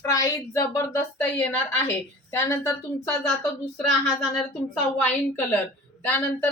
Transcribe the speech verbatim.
Price जबरदस्त येणार आहे। त्यानंतर तुमचा जातो दुसरा, हा जाणार तुमचा वाईन कलर, त्यानंतर